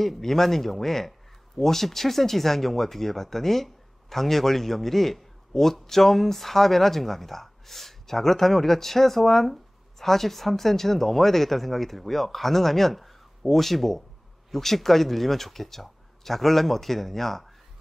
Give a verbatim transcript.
미만인 경우에 오십칠 센티미터 이상인 경우와 비교해 봤더니 당뇨에 걸릴 위험률이 오 점 사 배나 증가합니다. 자, 그렇다면 우리가 최소한 사십삼 센티미터는 넘어야 되겠다는 생각이 들고요. 가능하면 오십오, 육십까지 늘리면 좋겠죠. 자, 그러려면 어떻게 되느냐?